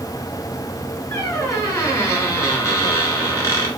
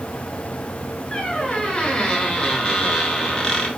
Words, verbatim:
(no speech)